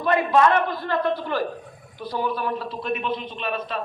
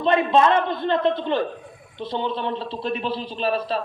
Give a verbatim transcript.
दुपारी बारा पासून आता चुकलोय. तो समोरचा म्हटला तू कधीपासून चुकला रस्ता.